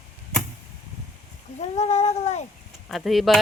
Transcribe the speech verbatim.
आता हे बघा